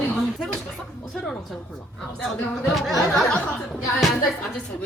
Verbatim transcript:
새로 시켰어? 어, 새로랑 제로 콜라. 아, 내가 내가 내가. 야, 앉아 있어, 앉아 있어.